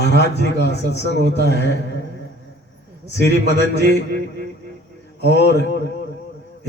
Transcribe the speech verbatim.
महाराज जी का सत्संग होता है, श्री मदन जी और